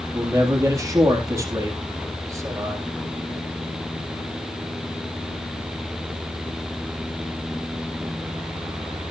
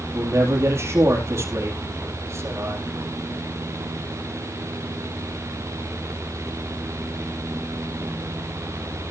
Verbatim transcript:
We'll never get ashore at this rate, said I.